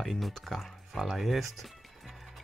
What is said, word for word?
i nutka. Fala jest.